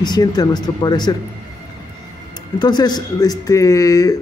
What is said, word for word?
suficiente a nuestro parecer. Entonces, este